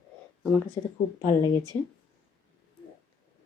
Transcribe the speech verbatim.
আমার কাছে এটা খুব ভালো লেগেছে।